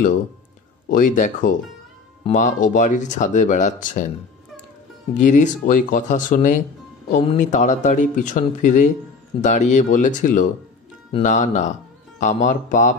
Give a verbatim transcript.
ওই দেখো মা ও বাড়ির ছাদে বেড়াচ্ছেন। গিরিশ ওই কথা শুনে অমনি তাড়াতাড়ি পিছন ফিরে দাঁড়িয়ে বলেছিল, না না, আমার পা